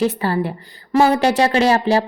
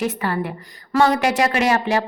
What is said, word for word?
ते स्थान द्या. मग त्याच्याकडे आपल्या